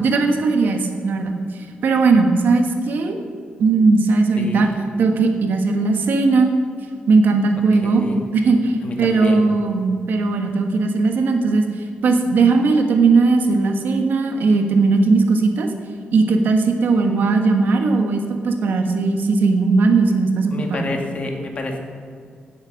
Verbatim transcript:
Yo también escogería eso, la verdad. Pero bueno, ¿sabes qué? ¿Sabes? Ahorita tengo que ir a hacer la cena. Me encanta el juego, pero, pero bueno, tengo que ir a hacer la cena. Entonces, pues déjame, yo termino de hacer la cena, eh, termino aquí mis cositas. ¿Y qué tal si te vuelvo a llamar o esto? Pues para ver si, si seguimos jugando, si no estás ocupado. Me parece, me parece